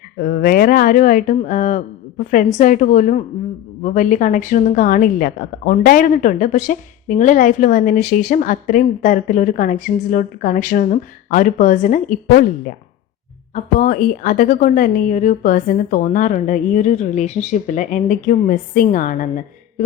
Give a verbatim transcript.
വേറെ ആരുമായിട്ടും ഇപ്പോൾ ഫ്രണ്ട്സുമായിട്ട് പോലും വലിയ കണക്ഷനൊന്നും കാണില്ല. ഉണ്ടായിരുന്നിട്ടുണ്ട്, പക്ഷേ നിങ്ങളുടെ ലൈഫിൽ വന്നതിന് ശേഷം അത്രയും തരത്തിലൊരു കണക്ഷൻസിലോട്ട് കണക്ഷനൊന്നും ആ ഒരു പേഴ്സണ് ഇപ്പോൾ ഇല്ല. അപ്പോൾ ഈ അതൊക്കെ കൊണ്ട് തന്നെ ഈ ഒരു പേഴ്സണ് തോന്നാറുണ്ട് ഈ ഒരു റിലേഷൻഷിപ്പിൽ എന്തൊക്കെയോ മിസ്സിങ് ആണെന്ന്.